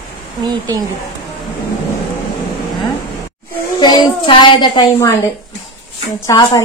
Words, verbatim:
meeting friends ಚಾಯದ time and ಚಾ